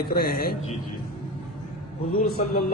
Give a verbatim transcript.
देख रहे हैं हुजूर सल्लल्लाहु